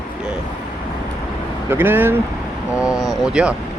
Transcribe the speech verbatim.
예. 여기는 어 어디야?